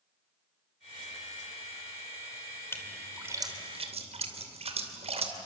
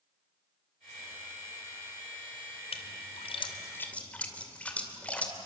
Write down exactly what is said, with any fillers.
(no speech)